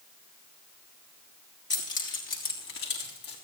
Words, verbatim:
(no speech)